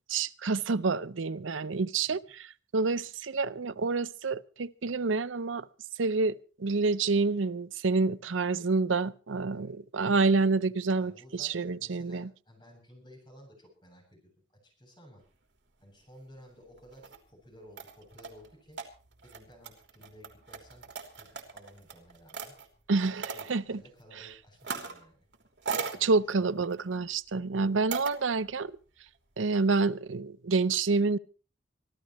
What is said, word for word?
ş kasaba diyeyim, yani, ilçe. Dolayısıyla, hani, orası pek bilinmeyen ama sevebileceğin, hani, senin tarzında, aaa, ailenle de güzel Ya, vakit buradayken geçirebileceğin bir mesela yer. ha, ben Cunda'yı falan da çok merak ediyordum açıkçası ama hani son dönemde o kadar çok popüler oldu, popüler oldu ki dedim ben artık Cunda'ya gidersem çocuk alamayacağım herhalde. Epey bir böyle kalabalıklaşmıştı yani. Çok kalabalıklaştı. Yani, ben oradayken, eee, ben, eee, gençliğimin